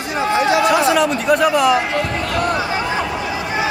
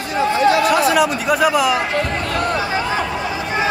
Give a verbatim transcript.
찬스 나면 네가 잡아.